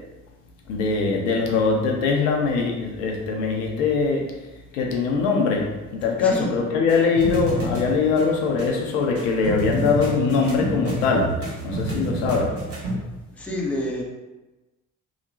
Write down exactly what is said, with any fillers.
de, del robot de Tesla, me, este, me dijiste que tenía un nombre, en tal caso, creo que había leído, había leído algo sobre eso, sobre que le habían dado un nombre como tal, no sé si lo sabes. Sí, le,